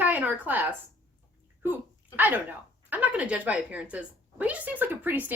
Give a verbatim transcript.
guy in our class who, I don't know, I'm not going to judge by appearances, but he just seems like a pretty standard